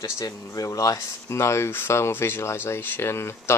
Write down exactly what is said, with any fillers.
just in real life. No thermal visualization. Don't